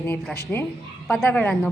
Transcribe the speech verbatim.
ಪ್ರಶ್ನೆ ಪದಗಳನ್ನು